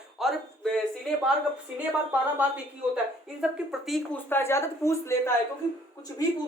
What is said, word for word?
और सीने बार सीने बार पारा बार एक ही होता है। इन सब के प्रतीक पूछता है, ज्यादा पूछ लेता है क्योंकि कुछ भी